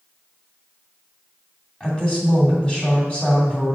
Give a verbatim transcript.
At this moment the sharp sound of a